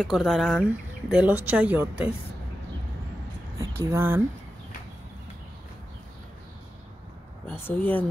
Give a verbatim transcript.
Recordarán de los chayotes. Aquí van. Va subiendo.